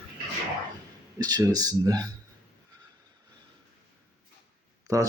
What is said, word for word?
içerisinde. Daha